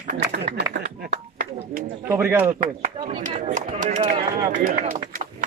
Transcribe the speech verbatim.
Muito obrigado a todos. Muito obrigado.